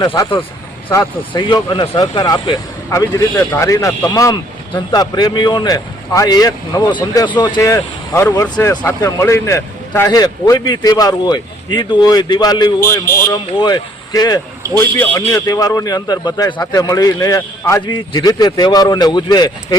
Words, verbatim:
સાથ સાથ સહયોગ અને સહકાર આપે. આવી જ રીતે ધારીના તમામ જનતા પ્રેમીઓને આ એક નવો સંદેશો છે. હર વર્ષે સાથે મળીને ચાહે કોઈ બી તહેવાર હોય, ઈદ હોય, દિવાળી હોય, મોહરમ હોય કે કોઈ બી અન્ય તહેવારોની અંદર બધાય સાથે મળીને આજ જ રીતે તહેવારોને ઉજવે.